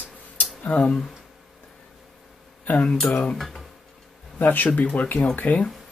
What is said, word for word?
um, and uh, that should be working okay.